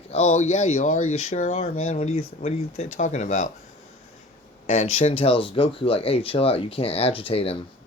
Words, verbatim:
Oh yeah, you are. You sure are, man. What are you th- What are you th- talking about? And Shin tells Goku like, "Hey, chill out. You can't agitate him.